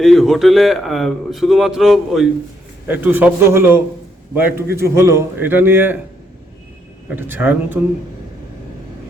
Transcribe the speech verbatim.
এই হোটেলে শুধুমাত্র ওই একটু শব্দ হলো বা একটু কিছু হলো এটা নিয়ে একটা ছায়ার মতন